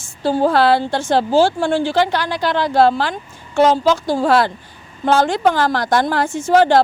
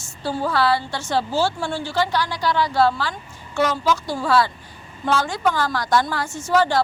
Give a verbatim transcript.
Tumbuhan tersebut menunjukkan keanekaragaman kelompok tumbuhan. Melalui pengamatan, mahasiswa dapat